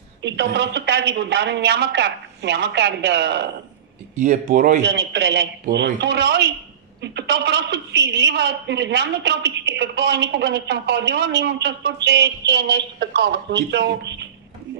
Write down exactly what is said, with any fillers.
И то просто тази вода няма как. Няма как да... И е порой. Да не преле. Порой. Порой. То просто се излива, не знам на тропиците какво е, никога не съм ходила, но имам чувство, че, че е нещо такова. Смисъл,